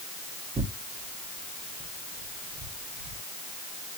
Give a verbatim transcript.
(no speech)